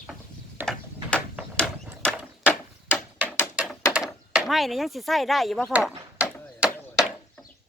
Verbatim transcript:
ไม่เนี่ยยังสิใส่ได้อยู่บ่พ่อ